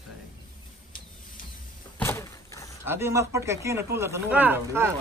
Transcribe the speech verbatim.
ادي مخ پټ کې نه ټول ته نور راوړي